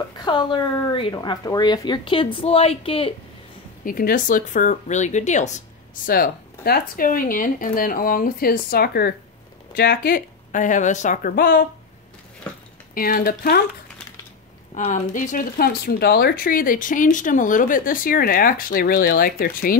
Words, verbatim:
what color. You don't have to worry if your kids like it. You can just look for really good deals. So that's going in, and then along with his soccer jacket, I have a soccer ball and a pump. Um, these are the pumps from Dollar Tree. They changed them a little bit this year, and I actually really like their change.